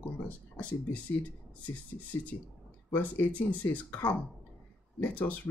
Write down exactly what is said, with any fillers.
cucumbers as a besieged city. Verse eighteen says, "Come, let us